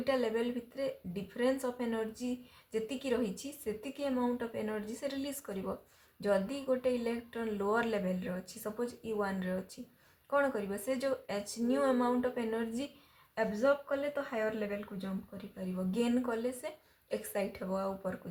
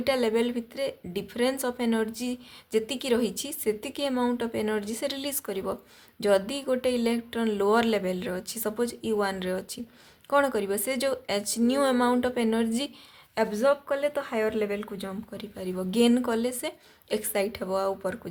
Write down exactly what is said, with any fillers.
टा लेवल भितर difference of energy जेतिकी रही सेतिकी अमाउंट ऑफ एनर्जी से रिलीज करिवो। जदि गोटे इलेक्ट्रॉन लोअर लेवल रे अछि सपोज ई वन रे अछि कौन करिवो से जो H new amount of energy absorb कले तो हायर लेवल को जंप करि परिवो गेन कले से एक्साइट हेबो आ ऊपर को